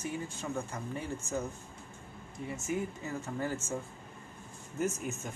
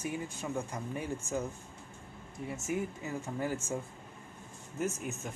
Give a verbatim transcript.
seen it from the thumbnail itself. You can see it in the thumbnail itself. This is the